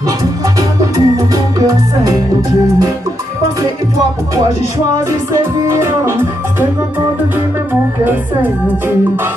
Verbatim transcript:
Pensez une fois pourquoi j'ai choisi cette vie. Tu peux m'entendre de vivre, mais mon cœur saigne.